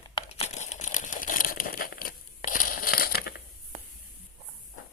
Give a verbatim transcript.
(no speech)